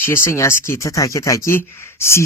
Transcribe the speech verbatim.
shi ya sanya suke ta take-take